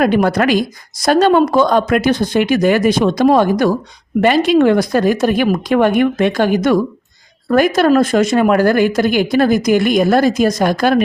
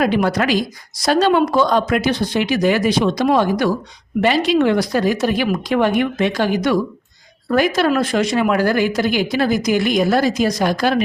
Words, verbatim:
ರೆಡ್ಡಿ ಮಾತನಾಡಿ, ಸಂಗಮಂ cooperative society ದಯಾದೇಶ ಉತ್ತಮವಾಗಿದ್ದು, banking ವ್ಯವಸ್ಥೆ ರೈತರಿಗೆ ಮುಖ್ಯವಾಗಿ ಬೇಕಾಗಿದ್ದು, ರೈತರನ್ನು ಶೋಷಣೆ ಮಾಡಿದರೆ ರೈತರಿಗೆ ಹೆಚ್ಚಿನ ರೀತಿಯಲ್ಲಿ ಎಲ್ಲ ರೀತಿಯ ಸಹಕಾರ